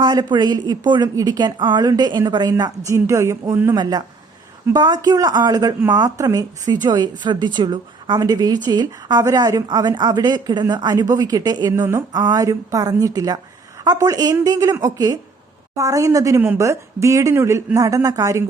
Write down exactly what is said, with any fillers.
ആലപ്പുഴയിൽ ഇപ്പോഴും ഇടിക്കാൻ ആളുണ്ട് എന്ന് പറയുന്ന ജിൻഡോയും ഒന്നുമല്ല. ബാക്കിയുള്ള ആളുകൾ മാത്രമേ സിജോയെ ശ്രദ്ധിച്ചുള്ളൂ. അവന്റെ വീഴ്ചയിൽ അവരാരും അവൻ അവിടെ കിടന്ന് അനുഭവിക്കട്ടെ എന്നൊന്നും ആരും പറഞ്ഞിട്ടില്ല. അപ്പോൾ എന്തെങ്കിലും ഒക്കെ പറയുന്നതിനു മുമ്പ് വീടിനുള്ളിൽ നടന്ന കാര്യം